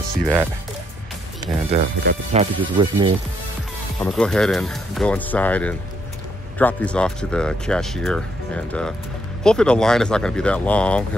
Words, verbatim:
See that? And uh, I got the packages with me. I'm gonna go ahead and go inside and drop these off to the cashier, and uh, hopefully the line is not gonna be that long.